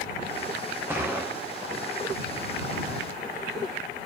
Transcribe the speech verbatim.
(no speech)